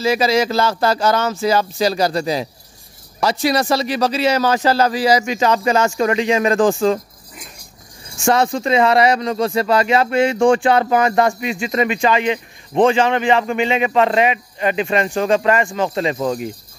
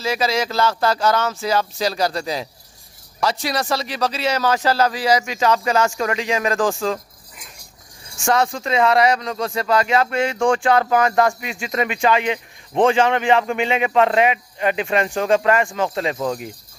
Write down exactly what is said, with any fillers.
लेकर एक लाख तक आराम से आप सेल कर देते हैं। अच्छी नस्ल की बकरी है माशाल्लाह, वीआईपी टॉप क्लास क्वालिटी है मेरे दोस्तों। साफ सुथरे हरायब नुको से पाके आपको ये दो चार पाँच दस पीस जितने भी चाहिए वो जानवर भी आपको मिलेंगे, पर रेट डिफरेंस होगा, प्राइस मुख्तलिफ होगी।